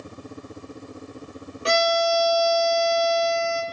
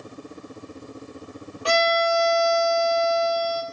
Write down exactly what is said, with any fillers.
(no speech)